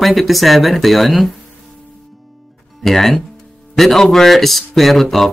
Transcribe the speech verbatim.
point five seven, ito yun. Ayan. Then over square root of